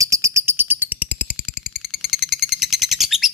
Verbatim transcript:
(no speech)